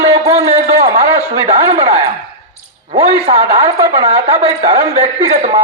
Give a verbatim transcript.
लोगों ने जो हमारा संविधान बनाया वो इस आधार पर बनाया था भाई धर्म व्यक्तिगत